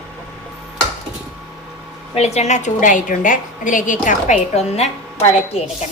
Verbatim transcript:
വെളിച്ചെണ്ണ ചൂടായിട്ടുണ്ട്. അതിലേക്ക് കപ്പ ഇട്ടൊന്ന് വഴറ്റിയെടുക്കണം.